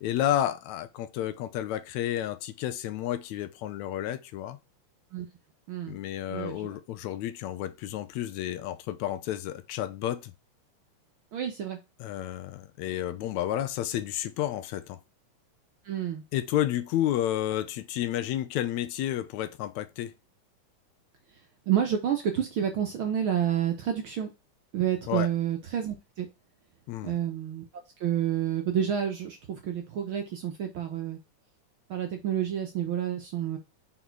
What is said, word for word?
Et là, à quand, heu, quand elle va créer un ticket, c'est moi qui vais prendre le relais, tu vois? Mmh. Mmh. Mais, heu, Ouais, je au vois. aujourd'hui, tu en vois de plus en plus des, entre parenthèses, chatbots. Oui, c'est vrai. Heu et heu, bon, bah, voilà, ça, c'est du support, en fait, hein. Mmh. Et toi, du coup, heu, tu tu imagines quel métier, heu, pourrait être impacté? Moi, je pense que tout ce qui va concerner la traduction va être, Ouais. heu, très impacté. Mmh. Hem, parce que, bah, déjà, je je trouve que les progrès qui sont faits par, heu, par la technologie à ce niveau-là sont, heu